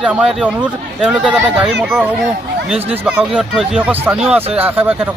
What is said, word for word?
আমাৰ এই অনুৰোধ তেওঁলোকে যাতে গাড়ী মটৰসমূহ নিজ নিজ বাসগৃহত থৈ যিসকল স্থানীয় আছে আশে পাশে